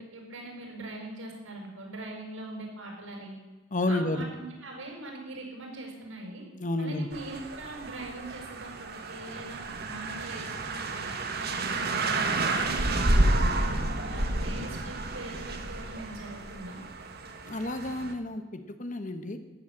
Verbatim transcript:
ఎప్పుడైనా మీరు డ్రైవింగ్ చేస్తున్నారనుకో, డ్రైవింగ్‌లో ఉండే పాటలని, ఆ అవునండి. అవును. వాటికి అవే మనకి రికమెండ్ చేస్తున్నాయి. అవునండి. అలాగే మీరు కూడా డ్రైవింగ్ చేసేటప్పుడైతే ఏదైనా ఒక పాటలు యేసుకుంటూ ఆహ్, డ్రైవింగ్ చేస్తున్నప్పుడు అలా ప్లేలిస్ట్‌ని క్రియేట్ పెట్టుకోవడం ఏమైనా జరుగుతుందా? అలాగా నేను పెట్టుకున్నానండి.